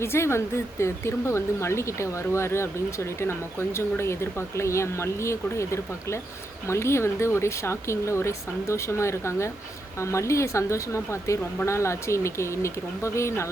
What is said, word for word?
விஜய் வந்து திரும்ப வந்து மல்லிகிட்ட வருவார் அப்படின்னு சொல்லிட்டு நம்ம கொஞ்சம் கூட எதிர்பார்க்கல. ஏன் மல்லியை கூட எதிர்பார்க்கல. மல்லியை வந்து ஒரே ஷாக்கிங்கில் ஒரே சந்தோஷமாக இருக்காங்க. மல்லியை சந்தோஷமாக பார்த்தே ரொம்ப நாள் ஆச்சு. இன்றைக்கி இன்றைக்கி ரொம்பவே நல்லா